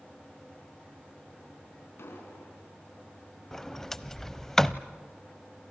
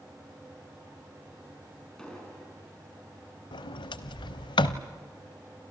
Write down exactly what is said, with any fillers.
(no speech)